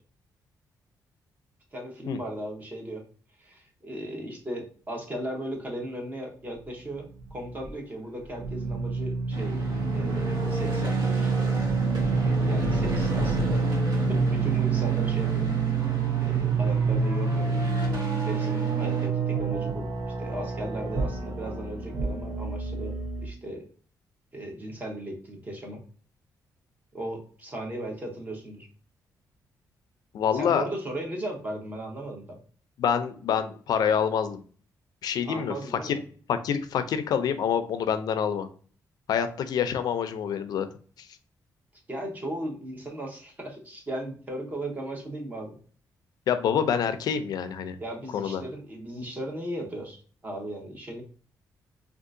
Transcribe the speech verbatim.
Bir tane film Hı. vardı abi, şey diyor. Ee, işte askerler böyle kalenin önüne yaklaşıyor. Komutan diyor ki buradaki herkesin amacı şey e, seks yapmak. Yani seks aslında bütün bu insanlar şey yapıyor. E, hayatlarını yormuyor. Seksin hayattaki tek amacı bu. İşte askerler de aslında birazdan ölecekler ama amaçları işte e, cinsel birliktelik yaşamak. O sahneyi belki hatırlıyorsundur. Sen bu arada Valla soruya ne cevap verdin, ben anlamadım tam. ben ben parayı almazdım. Bir şey diyeyim mi? Almazdın değil mi? Fakir fakir fakir kalayım ama onu benden alma. Hayattaki yaşam amacım o benim zaten. Yani çoğu insanın aslında yani teorik olarak amaçlı değil mi abi? Ya baba ben erkeğim yani hani Ya bu biz konuda. işlerin biz işlerini iyi yapıyoruz abi, yani işelim.